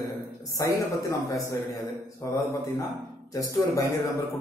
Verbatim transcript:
சைனை பத்தி நம்ம பேசுறது கிடையாது. ஸோ அதாவது பாத்தீங்கன்னா ஜஸ்ட் ஒரு பைனரி நம்பர்